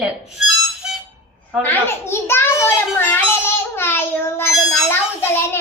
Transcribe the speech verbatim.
இதான் மாடலே இவங்க அது நல்லா ஊத்தலன்னு